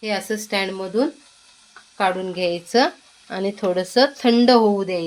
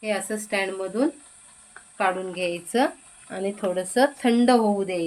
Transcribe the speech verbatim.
हे असं स्टँडमधून काढून घ्यायचं आणि थोडंसं थंड होऊ द्यायचं.